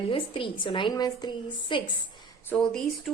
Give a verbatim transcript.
value is three. So nine minus three is six. So these two